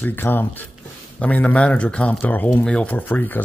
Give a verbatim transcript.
He comped. I mean, the manager comped our whole meal for free because